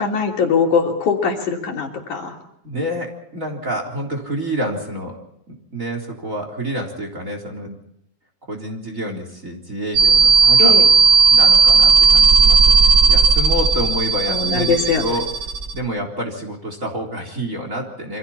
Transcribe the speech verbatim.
がないと老後後悔するかなとか。ね、なんかほんとフリーランスの、ね、そこはフリーランスというかね、その個人事業主、自営業の差がええ。なのかなって感じしますよね。休もうと思えばそうなん休めるですよ。けど、でもやっぱり仕事した方がいいよなってね。